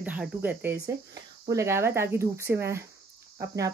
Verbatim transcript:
ढाटू कहते हैं इसे, वो लगाया हुआ है ताकि धूप से मैं अपने आप